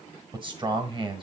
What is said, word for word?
What strong hands